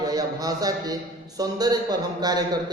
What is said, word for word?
या भाषा के सौंदर्य पर हम कार्य करते